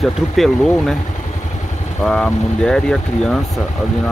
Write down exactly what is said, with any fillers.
que atropelou, né, a mulher e a criança ali na